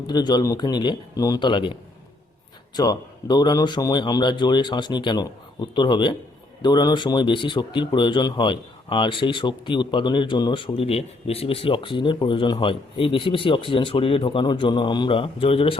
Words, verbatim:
সমুদ্রের জল মুখে নিলে নোনতা লাগে। চ, দৌড়ানোর সময় আমরা জোরে শ্বাস নিই কেন? উত্তর হবে, দৌড়ানোর সময় বেশি শক্তির প্রয়োজন হয়, আর সেই শক্তি উৎপাদনের জন্য শরীরে বেশি বেশি অক্সিজেনের প্রয়োজন হয়। এই বেশি বেশি অক্সিজেন শরীরে ঢোকানোর জন্য আমরা জোরে জোরে